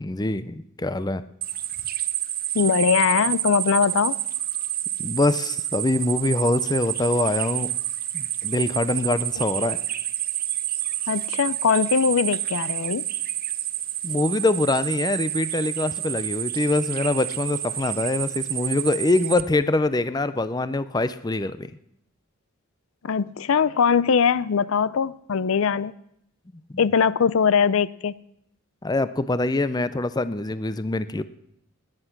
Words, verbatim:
जी। क्या हाल है? बढ़िया है। तुम अपना बताओ। बस अभी मूवी हॉल से होता हुआ आया हूँ। दिल गार्डन गार्डन सा हो रहा है। अच्छा, कौन सी मूवी देख के आ रहे हो भाई? मूवी तो पुरानी है, रिपीट टेलीकास्ट पे लगी हुई थी। बस मेरा बचपन से सपना था बस इस मूवी को एक बार थिएटर में देखना है, और भगवान ने वो ख्वाहिश पूरी कर दी। अच्छा, कौन सी है बताओ तो हम भी जाने। इतना खुश हो रहे हो देख के। अरे आपको पता ही है, मैं थोड़ा सा म्यूजिक म्यूजिक में निकलूँ।